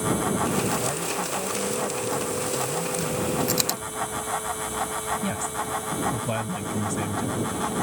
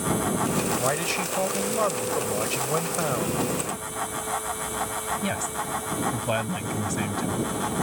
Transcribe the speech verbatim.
Why did she call him Marvel for watching one pound? Yes, replied Link in the same tone.